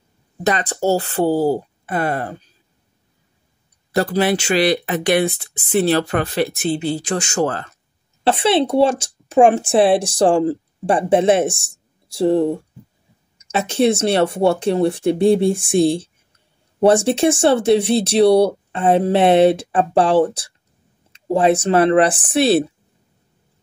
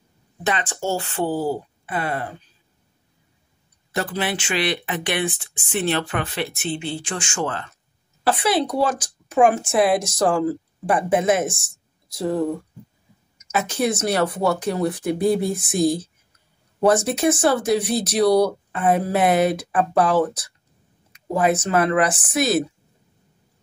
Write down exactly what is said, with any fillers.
that awful uh, documentary against senior prophet T B Joshua. I think what prompted some bad belles to accuse me of working with the B B C was because of the video I made about Wiseman Racine.